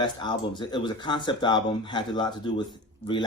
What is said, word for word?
Last albums, it was a concept album, had a lot to do with relaxing.